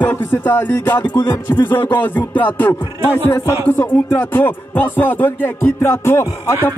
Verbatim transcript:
Então que cê tá ligado que o leme te visou igualzinho um trator. Mas cê sabe que eu sou um trator. Na sua dor ninguém aqui tratou.